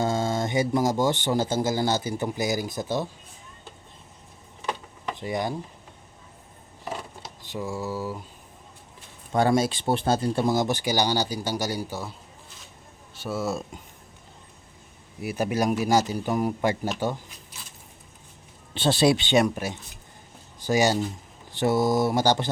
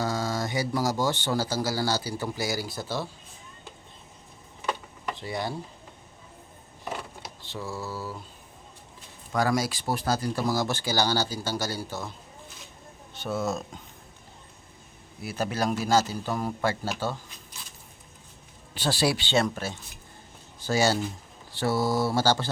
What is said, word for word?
uh, head mga boss. So natanggal na natin tong flarings na to. So yan. So para ma-expose natin to mga boss, kailangan natin tanggalin to. So itabi lang din natin tong part na to sa safe syempre. So yan. So matapos